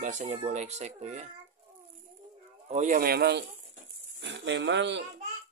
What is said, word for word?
bahasanya boleh sek tuh ya. Oh ya memang memang